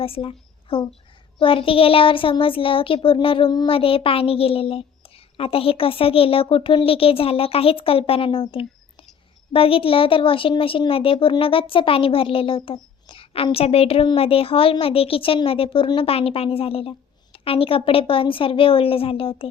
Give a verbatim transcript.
बसला. हो, वरती गेल्यावर समजलं की पूर्ण रूममध्ये पाणी गेलेलं आहे. आता हे कसं गेलं, कुठून लिकेज झालं, काहीच कल्पना नव्हती. बघितलं तर वॉशिंग मशीनमध्ये पूर्ण गच्च पाणी भरलेलं होतं. आमच्या बेडरूममध्ये, हॉलमध्ये, किचनमध्ये पूर्ण पाणी पाणी झालेलं आणि कपडे पण सर्व ओले झाले होते.